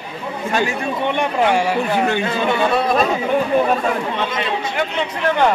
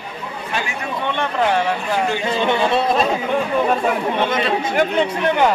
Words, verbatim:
Sabi din ko wala pra. Vlog sila ba?